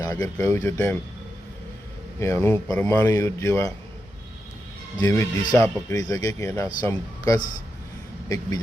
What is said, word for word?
આગળ કહ્યું છે તેમ એ અણુ પરમાણુ યુદ્ધ જેવા જેવી દિશા પકડી શકે કે એના સમકક્ષ એકબીજા